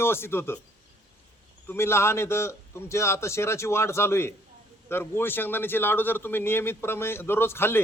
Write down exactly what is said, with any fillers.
व्यवस्थित होतं. तुम्ही लहान येतं, तुमच्या आता शरीराची वाढ चालू आहे, तर गुळ शेंगदाण्याचे लाडू जर तुम्ही नियमितप्रमाणे दररोज खाल्ले